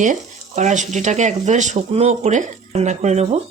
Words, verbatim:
কড়াইশুঁটিটাকে একবারে শুকনো করে রান্না করে নেব।